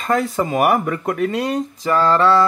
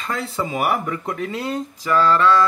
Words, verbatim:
Hai semua, berikut ini cara